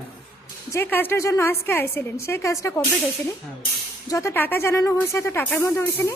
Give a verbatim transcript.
যে কাজটার জন্য আজকে আইছিলেন সেই কাজটা কমপ্লিট হয়েছে নি? যত টাকা জানানো হয়েছে তো টাকার মধ্যে হয়েছে নি?